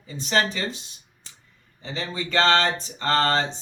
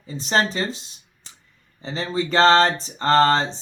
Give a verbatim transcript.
incentives. And then we got uh,